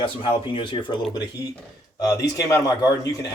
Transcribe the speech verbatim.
Got some jalapenos here for a little bit of heat. Uh, these came out of my garden. You can